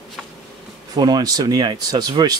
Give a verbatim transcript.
four nine seventy-eight. So it's a very